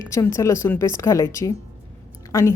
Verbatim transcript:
एक चमचा लसूण पेस्ट घालायची आणि